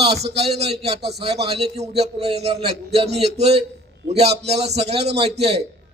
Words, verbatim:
असं काही नाही की आता साहेब आले की उद्या पुन्हा येणार नाही. उद्या मी येतोय. उद्या आपल्याला सगळ्यांना माहिती आहे